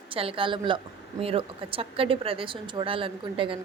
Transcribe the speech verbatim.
చలికాలంలో మీరు ఒక చక్కటి ప్రదేశం చూడాలనుకుంటే కనుక